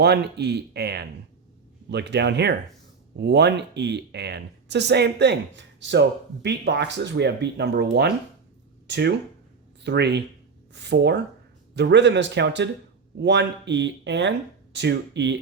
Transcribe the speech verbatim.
one E an. Look down here, one E an. It's the same thing. So beat boxes, we have beat number one, two, three, four. The rhythm is counted one E an, two E